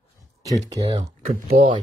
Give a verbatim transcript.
Good girl. Good boy.